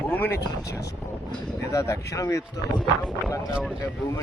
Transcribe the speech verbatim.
భూమిని చూసి చేసుకో, లేదా దక్షిణం ఎత్తు ఉంటే భూమి